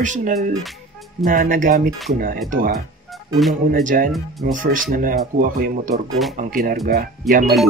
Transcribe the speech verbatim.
Personal na nagamit ko na, ito ha. Unang-una dyan, nung first na nakuha ko yung motor ko, ang kinarga, Yamalu.